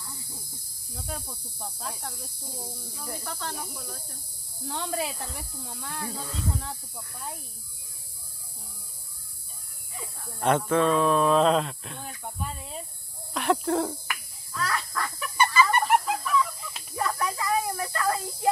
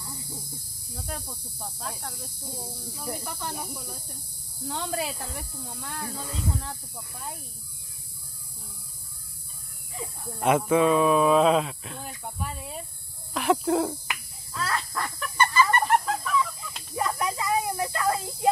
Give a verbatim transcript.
No, pero por su papá, tal vez tuvo un... No, mi papá no colocho. No, hombre, tal vez tu mamá no le dijo nada a tu papá y... y... A tu... Con el papá de él. A tu...